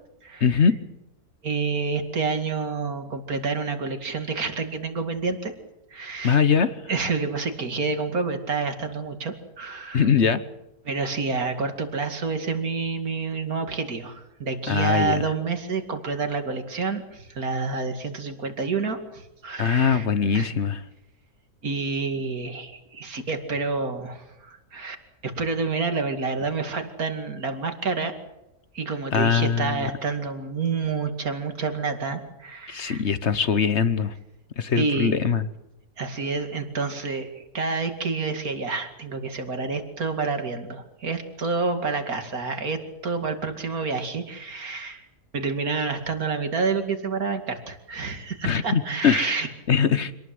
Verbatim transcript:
Ujú. Eh, este año completar una colección de cartas que tengo pendiente. Ah, ya. Lo que pasa es que dejé de comprar porque estaba gastando mucho. Ya. Pero sí, a corto plazo ese es mi, mi nuevo objetivo. De aquí Ah, a ya. dos meses completar la colección, la de ciento cincuenta y uno. Ah, buenísima. Y, y sí, espero, espero terminarla, porque la verdad me faltan las máscaras. Y como te dije, estaba Ah, gastando mucha, mucha plata. sí, están subiendo. Ese es el Sí, problema. así es. Entonces, cada vez que yo decía, ya, tengo que separar esto para arriendo, esto para la casa, esto para el próximo viaje, me terminaba gastando la mitad de lo que separaba en cartas.